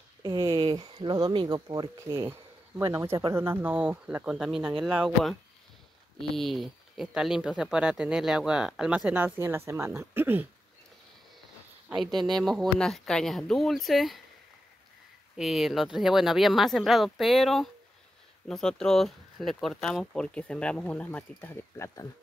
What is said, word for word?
eh, los domingos porque, bueno, muchas personas no la contaminan el agua y está limpio, o sea, para tenerle agua almacenada así en la semana. Ahí tenemos unas cañas dulces. Eh, el otro día, bueno, había más sembrado, pero nosotros le cortamos porque sembramos unas matitas de plátano.